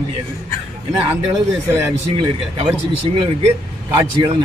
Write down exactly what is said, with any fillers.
முடியாது. ஏன்னா அந்த அளவுக்கு சில விஷயங்கள் இருக்கு, கவர்ச்சி விஷயங்களும் இருக்கு, காட்சிகளும்